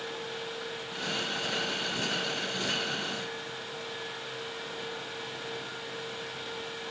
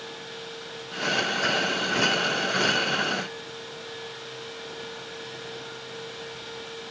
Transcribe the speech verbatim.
(no speech)